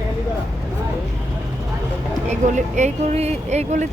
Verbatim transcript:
এই গলি এই গলি এই গলি